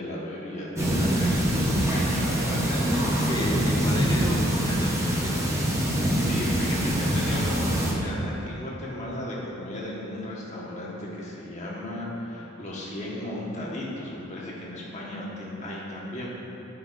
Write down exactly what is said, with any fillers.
Nella teoria devi sapere come fare No, sì, devi mantenere un Sí, tienes que tener una formación. Aquí en Guatemala, de comida, hay un restaurante que se llama Los cien Montaditos. Me parece que en España tien- hay también.